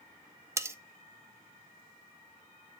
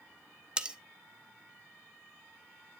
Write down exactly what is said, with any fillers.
(no speech)